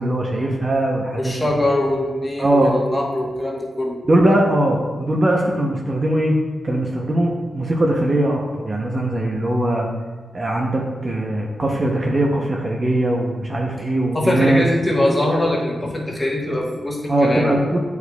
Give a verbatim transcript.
اللي هو شايفها والحاجات دي. الشجر والنيل اه والنهر والكلام ده كله. دول بقى اه دول بقى اصلا كانوا بيستخدموا ايه؟ كانوا بيستخدموا موسيقى داخليه اكتر، يعني مثلا زي اللي هو آه، عندك آه، قافيه داخليه وقافيه خارجيه ومش عارف ايه القافية الخارجية وكلمات. دي بتبقى ظاهرة، لكن القافية الداخلية دي بتبقى في وسط اه بتبقى الكلام.